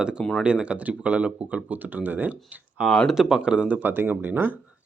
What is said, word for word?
அதுக்கு முன்னாடி அந்த கத்திரி கலரில் பூக்கள் பூத்துட்டு இருந்தது. அடுத்து பார்க்குறது வந்து பார்த்திங்க அப்படின்னா